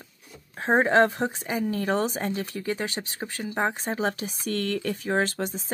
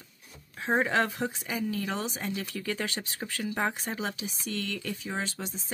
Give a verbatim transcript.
heard of Hooks and Needles, and if you get their subscription box, I'd love to see if yours was the same.